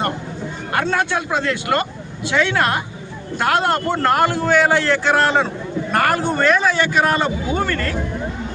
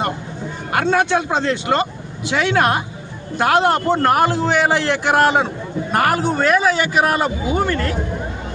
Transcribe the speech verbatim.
అరుణాచల్ ప్రదేశ్లో చైనా దాదాపు నాలుగు వేల ఎకరాలను నాలుగు వేల ఎకరాల భూమిని